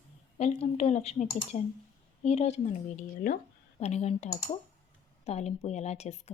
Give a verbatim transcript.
Welcome to Lakshmi kitchen. ఈరోజు మన వీడియోలో పనగంటాకు తాలింపు ఎలా చేసుకో